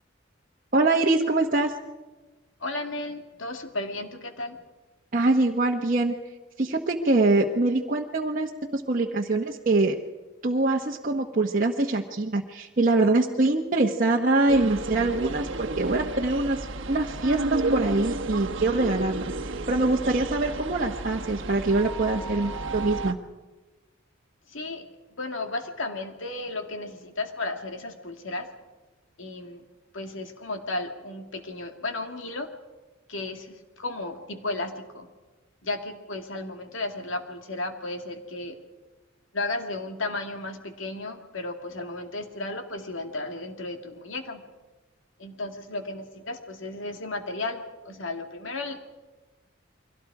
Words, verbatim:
Hola Iris, ¿cómo estás? Hola Nel, todo súper bien, ¿tú qué tal? Ay, igual bien. Fíjate que me di cuenta en unas de tus publicaciones que tú haces como pulseras de Shakira y la verdad estoy interesada en hacer algunas porque voy a tener unas, unas fiestas por ahí y quiero regalarlas, pero me gustaría saber cómo las haces para que yo la pueda hacer yo misma. Sí, bueno, básicamente lo que necesitas para hacer esas pulseras, em, pues es como tal un pequeño, bueno, un hilo que es como tipo elástico, ya que pues al momento de hacer la pulsera puede ser que lo hagas de un tamaño más pequeño, pero pues al momento de estirarlo pues iba a entrar dentro de tu muñeca. Entonces lo que necesitas pues es ese material, o sea, lo primero